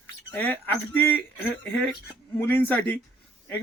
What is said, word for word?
अगदी हे मुलींसाठी एक